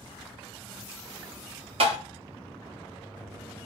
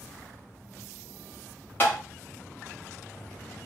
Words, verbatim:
(no speech)